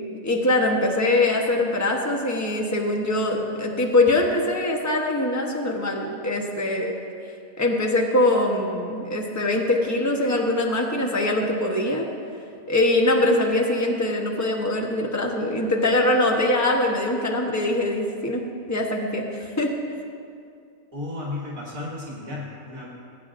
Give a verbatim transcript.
Y claro, empecé a hacer brazos y según yo, eh, tipo, yo empecé, estaba en el gimnasio normal, este, empecé con este, veinte kilos en algunas máquinas, ahí a lo que podía. Y no, pero al día siguiente no podía mover ni el brazo. Intenté agarrar una botella de agua y me dio un calambre y dije, sí, no, ya hasta que quedé. Oh, a mí me pasó algo similar. Una